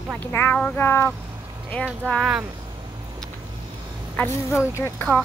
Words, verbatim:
like an hour ago, and um, I didn't really drink coffee.